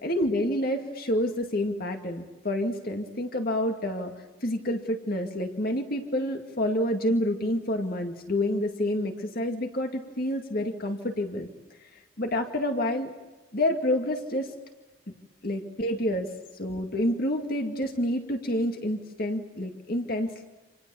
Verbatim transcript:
I think daily life shows the same pattern. For instance, think about uh, physical fitness. Like many people follow a gym routine for months, doing the same exercise because it feels very comfortable. But after a while, their progress just like plateaus. So to improve, they just need to change instant, like intense.